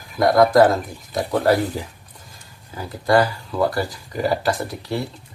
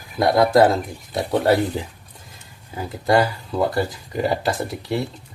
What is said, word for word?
nggak rata nanti, takut layu dia. Nah, kita buat ke, ke atas sedikit.